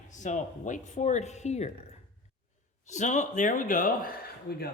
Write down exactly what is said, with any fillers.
So wait for it here. So there we go. We got